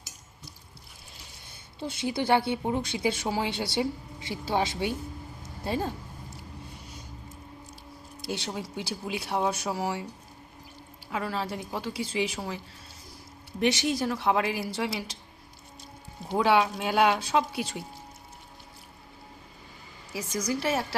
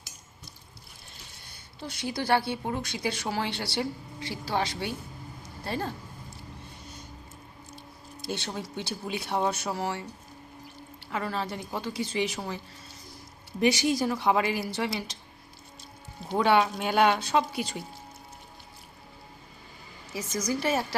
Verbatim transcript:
তো শীতও জাগিয়ে পড়ুক, শীতের সময় এসেছে, শীত তো আসবেই, তাই না? এই সময় পিঠে পুলি খাওয়ার সময়, আরও না জানি কত কিছু। এই সময় বেশি যেন খাবারের এনজয়মেন্ট, ঘোরা, মেলা, সব কিছুই। এই সিজনটাই একটা